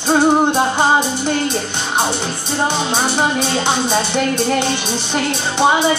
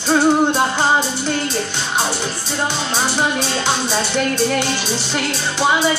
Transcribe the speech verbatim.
Through the heart of me, I wasted all my money on that dating agency. While I